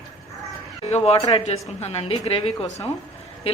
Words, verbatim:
ఇక water add చేసుకుంటున్నానండి gravy కోసం.